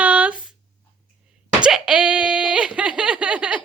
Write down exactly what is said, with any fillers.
Cześć!